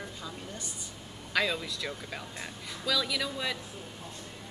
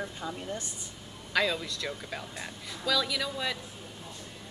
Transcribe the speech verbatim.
Communists? I always joke about that. Well, you know what?